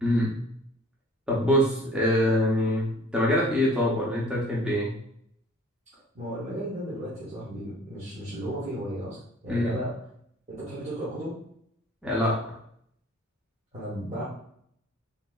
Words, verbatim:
امم طب بص، آه، يعني انت مجالك ايه؟ طب ولا انت بتحب ايه؟ ما هو المجال ده دلوقتي يا صاحبي مش مش اللي هو فيه هواية أصلا، يعني امم أنا. أنت بتحب تقرأ كتب؟ لا. أنا